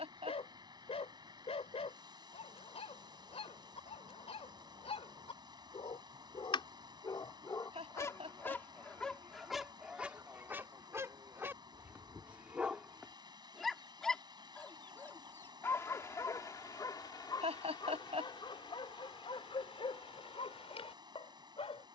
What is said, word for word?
(no speech)